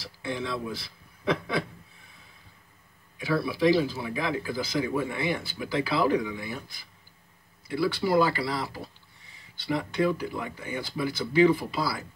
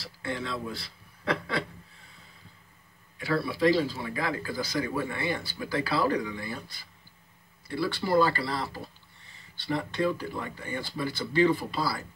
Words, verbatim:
and I was, it hurt my feelings when I got it because I said it wasn't ants, but they called it an ant. It looks more like an apple. It's not tilted like the ants, but it's a beautiful pipe.